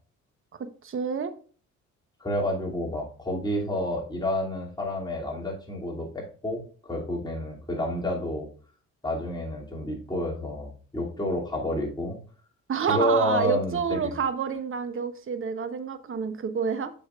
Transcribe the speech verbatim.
그치? 그래가지고 막 거기서 일하는 사람의 남자친구도 뺐고 결국에는 그 남자도 나중에는 좀 밉보여서 욕조로 가버리고 그런 욕조로 되게 가버린다는 게 혹시 내가 생각하는 그거야?